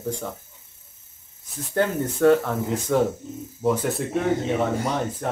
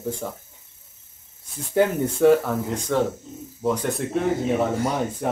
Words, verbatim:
ça. Système Nesser engraisseur. Bon, c'est ce que généralement ici